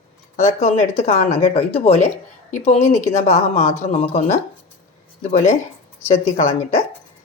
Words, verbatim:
അതൊക്കെ ഒന്ന് എടുത്ത് കാണണം കേട്ടോ. ഇതുപോലെ ഈ പൊങ്ങി നിൽക്കുന്ന ഭാഗം മാത്രം നമുക്കൊന്ന് ഇതുപോലെ ചെത്തി കളഞ്ഞിട്ട്